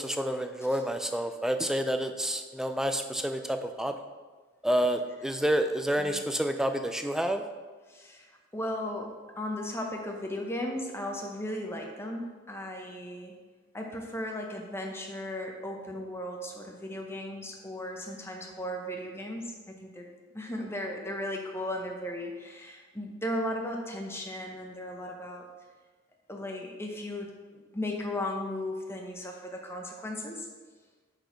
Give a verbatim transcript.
to sort of enjoy myself. I'd say that it's, you know, my specific type of hobby. Uh, is there is there any specific hobby that you have? Well, on the topic of video games, I also really like them. I I prefer like adventure, open world sort of video games, or sometimes horror video games. I think they're they're they're really cool, and they're very they're a lot about tension, and they're a lot about like if you make a wrong move, then you suffer the consequences.